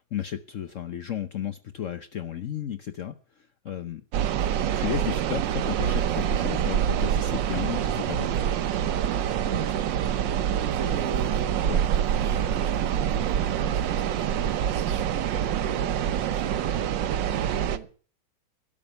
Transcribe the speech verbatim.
On achète, heu, enfin les gens ont tendance plutôt à acheter en ligne et cetera. Hem, tu réfléchis pas toi quand tu achètes quelque chose à si c'est bien, si c'est pas bien? Ouais, c'est vrai. C'est vrai que je je je comprends totalement, heu, ce que tu veux dire. C'est sûr que, heu, moi j'ai, heu,